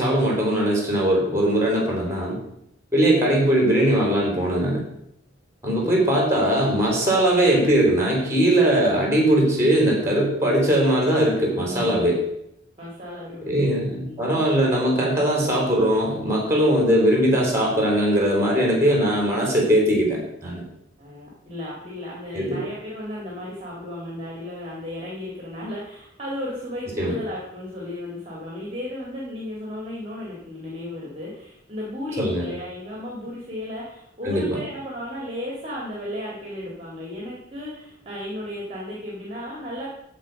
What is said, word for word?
சாப்பிட மாட்டோம்ன்னு நினைச்சுட்டு நான் ஒரு ஒரு முறை என்ன பண்ணேன்னா, வெளிய கடைக்கு போய் பிரியாணி வாங்கலான்னு போனேன் நானு. அங்க போய் பார்த்தா, மசாலாவே எப்படி இருக்குன்னா, கீழ அடி புடிச்சு இந்த கருப்பு அடிச்சது மாரி தான் இருக்கு மசாலாவே. மசாலா. ம். ஏ பரவால்ல நம்ம கரெக்ட்டா தான் சாப்பிடுறோம். மக்களும் வந்து விரும்பி தான் சாப்பிடுறாங்கங்கிற மாரி எனக்கு நான் மனச தேத்திக்கிட்டேன் நானு. அ இல்ல அப்படி இல்ல. அந்த எது? நெறைய பேர் வந்து அந்த மாரி சாப்பிடுவாங்க. அந்த அடியில அந்த இறங்கி இருக்கிறனால, அது ஒரு சுவை நிச்சயமா. கூடுதலாக்கும்ன்னு சொல்லி வந்து சாப்பிடுவாங்க. இதே இது வந்து நீங்க சொன்னோனே இன்னொன்னு எனக்கு இங்க நினைவு வருது. இந்த பூரி இருக்கு சொல்லுங்க. இல்லையா? எங்க அம்மா பூரி செய்யல. ஒவ்வொரு கண்டிப்பா. பேர் என்ன பண்ணுவாங்கன்னா, லேசா அந்த வெள்ளையா இருக்கையில எடுப்பாங்க. எனக்கு அ என்னுடைய தந்தைக்கு எப்படின்னா, நல்லா